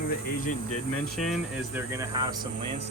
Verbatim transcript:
The agent did mention is they're going to have some landscape